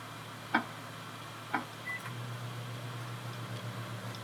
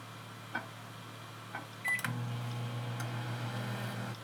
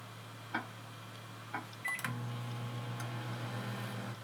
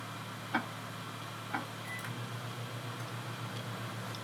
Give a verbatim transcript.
(no speech)